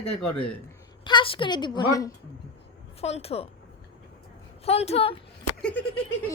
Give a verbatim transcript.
কে করে ঠাস করে দিব ফোন থো ফোন থো